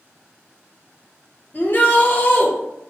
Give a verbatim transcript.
No!